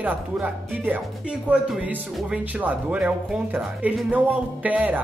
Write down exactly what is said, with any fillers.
temperatura ideal. Enquanto isso, o ventilador é o contrário. Ele não altera